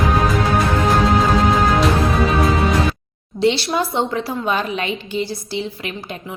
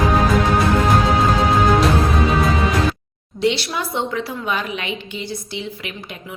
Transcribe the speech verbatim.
દેશમાં સૌ પ્રથમવાર light gauge steel frame technology